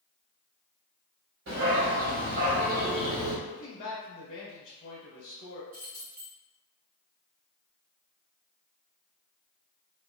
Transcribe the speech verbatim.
Looking back from the vantage point of a score